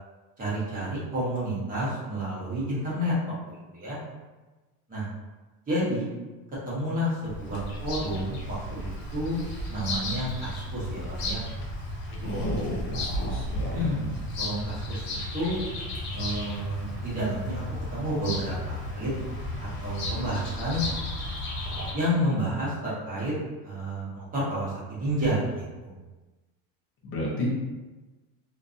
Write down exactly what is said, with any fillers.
cari-cari komunitas melalui internet waktu itu ya. Nah, jadi ketemulah sebuah forum waktu itu namanya Kaskus ya Bang ya. Oh, Kaskus ya. Forum Kaskus itu eh, di dalamnya aku ketemu beberapa lead atau pembahasan yang membahas terkait eh, motor Kawasaki Ninja gitu. Berarti